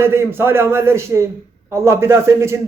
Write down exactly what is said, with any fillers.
edeyim, salih ameller işleyeyim. Allah bir daha senin için